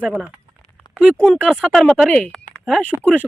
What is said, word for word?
যাবে না। তুই কোন কার ছাতার মাথা রে? হ্যাঁ শুক্রে